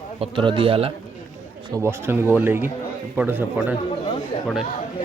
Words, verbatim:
पत्र दिगला सब बस गले सेपटे सेपटे सेपटे